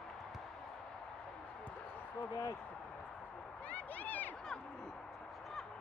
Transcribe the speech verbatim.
Go, guys.